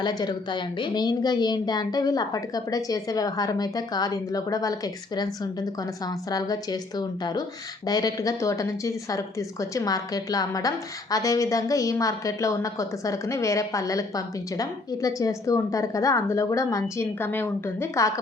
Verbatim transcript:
చాలా జరుగుతాయండి. మెయిన్గా ఏంటి అంటే వీళ్ళు అప్పటికప్పుడే చేసే వ్యవహారం అయితే కాదు. ఇందులో కూడా వాళ్ళకి ఎక్స్పీరియన్స్ ఉంటుంది, కొన్ని సంవత్సరాలుగా చేస్తూ ఉంటారు. డైరెక్ట్గా తోట నుంచి సరుకు తీసుకొచ్చి మార్కెట్లో అమ్మడం, అదేవిధంగా ఈ మార్కెట్లో ఉన్న కొత్త సరుకుని వేరే పల్లెలకు పంపించడం, ఇట్లా చేస్తూ ఉంటారు కదా. అందులో కూడా మంచి ఇన్కమే ఉంటుంది. కాకపోతే